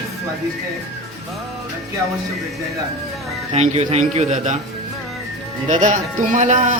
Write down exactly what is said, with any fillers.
स्वादिष्ट आहे, नक्की अवश्य भेट द्यायला. थँक्यू थँक्यू दादा. दादा तुम्हाला